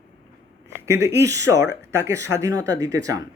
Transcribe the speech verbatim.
কিন্তু ঈশ্বর তাকে স্বাধীনতা দিতে চান।